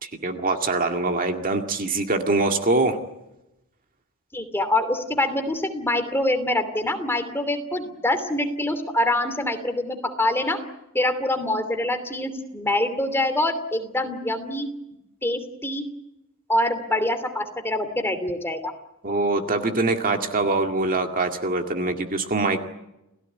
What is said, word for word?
ठीक है, बहुत सारा डालूंगा भाई, एकदम चीजी कर दूंगा उसको। ठीक है, और उसके बाद में तू सिर्फ माइक्रोवेव में रख देना। माइक्रोवेव को दस मिनट के लिए उसको आराम से माइक्रोवेव में पका लेना। तेरा पूरा मोज़रेला चीज मेल्ट हो जाएगा और एकदम यमी, टेस्टी और बढ़िया सा पास्ता तेरा बनके रेडी हो जाएगा। ओ, तभी तूने कांच का बाउल बोला, कांच के बर्तन में, क्योंकि उसको माइक